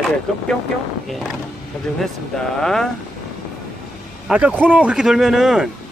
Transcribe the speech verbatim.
네, 뿅뿅뿅. 예, 검증했습니다. 아까 코너 그렇게 돌면은